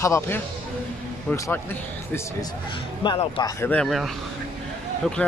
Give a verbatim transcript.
pub up here, looks like this is Matlock Bath. Here, there we are.